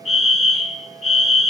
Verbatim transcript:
(no speech)